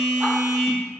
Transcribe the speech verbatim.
(no speech)